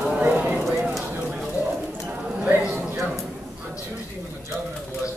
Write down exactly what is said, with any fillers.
Ladies and gentlemen, on Tuesday when the governor was